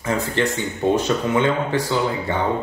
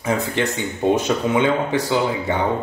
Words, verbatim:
Aí eu fiquei assim, poxa, como ele é uma pessoa legal,